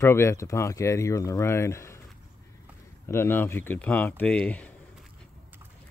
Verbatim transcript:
Probably have to park out here on the road. I don't know if you could park there.